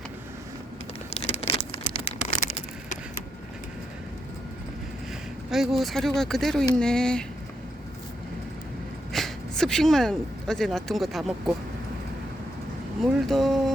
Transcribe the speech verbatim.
아이고, 사료가 그대로 있네. 습식만 어제 놔둔 거 다 먹고. 물도